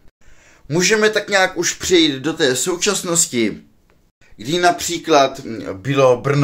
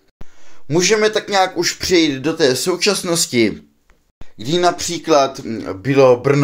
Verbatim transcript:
Můžeme tak nějak už přejít do té současnosti, kdy například bylo Brno